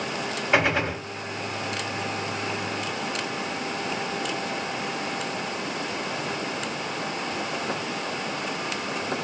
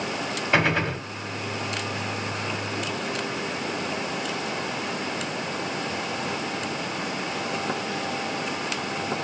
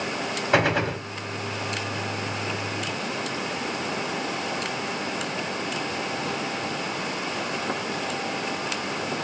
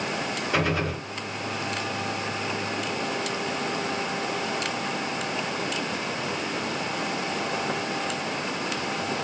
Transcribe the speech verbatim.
(no speech)